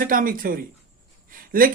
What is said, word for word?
Atomic theory. लेकिन